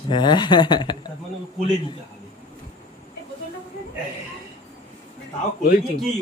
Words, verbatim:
তার মানে কোলে নিতে হবে। তাও কোলে কি